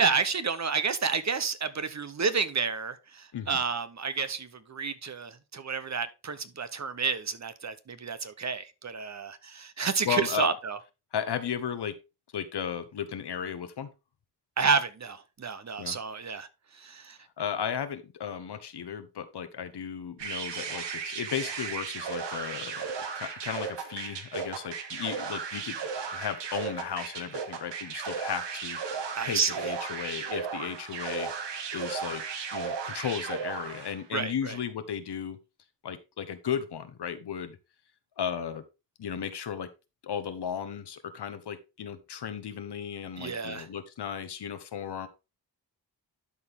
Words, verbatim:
I actually don't know. I guess that I guess, uh, but if you're living there, Mhm. um, I guess you've agreed to to whatever that principle that term is, and that that maybe that's okay. But uh, that's a good Well, uh, thought, though. ha have you ever, like like, uh, lived in an area with one? I haven't. No, no, no. No? So yeah. Uh, I haven't, uh, much either, but, like, I do know that, like, it's it basically works as, like, a kinda like a fee, I guess, like, you like, you could have own the house and everything, right? But you still have to I pay for the see. H O A if the H O A is, like, you know, controls that area, and and Right, right. usually what they do, like like a good one, right, would, uh, you know, make sure, like, all the lawns are kind of, like, you know, trimmed evenly and, like, you Yeah. know, looks nice, uniform.